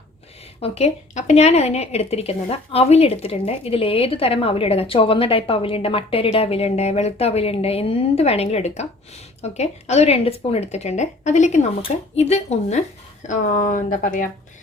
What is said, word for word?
Okay, അപ്പം ഞാൻ അതിന് എടുത്തിരിക്കുന്നത് അവിലെടുത്തിട്ടുണ്ട്. ഇതിൽ ഏത് തരം അവിലെടുക്കാം. ചുവന്ന ടൈപ്പ് അവിലുണ്ട്, മട്ടരിയുടെ അവിലുണ്ട്, വെളുത്ത അവിലുണ്ട്, എന്ത് വേണമെങ്കിലും എടുക്കാം. ഓക്കെ, അതൊരു രണ്ട് സ്പൂൺ എടുത്തിട്ടുണ്ട്. അതിലേക്ക് നമുക്ക് ഇത് ഒന്ന് എന്താ പറയുക